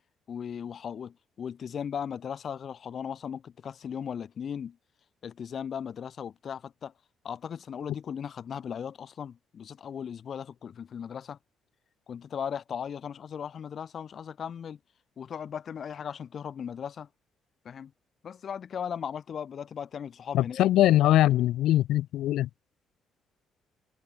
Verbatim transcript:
و- وح- و- والتزام بقى مدرسة غير الحضانة، مثلا ممكن تكسل يوم ولا اتنين. التزام بقى مدرسة وبتاع. فانت اعتقد سنة اولى دي كلنا خدناها بالعياط اصلا، بالذات اول اسبوع ده في الكل- في في المدرسة. كنت انت بقى رايح تعيط وانا مش عايز اروح المدرسة ومش عايز اكمل، وتقعد بقى تعمل اي حاجة عشان تهرب من المدرسة. فاهم؟ بس بعد كده بقى لما عملت بقى بدأت بقى تعمل صحاب طب هناك. تصدق ان هو يعني بالنسبه لي ما كانتش اولى؟